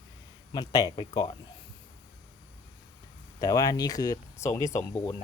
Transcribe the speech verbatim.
มันแตกไปก่อนแต่ว่าอันนี้คือทรงที่สมบูรณ์